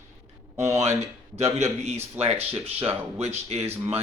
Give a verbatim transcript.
on W W E's flagship show, which is Monday